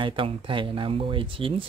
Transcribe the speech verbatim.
hai tổng thể là mười chín